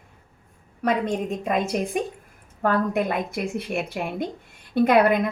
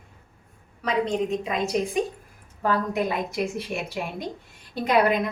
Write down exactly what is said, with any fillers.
మరి మీరు ఇది ట్రై చేసి బాగుంటే లైక్ చేసి షేర్ చేయండి. ఇంకా ఎవరైనా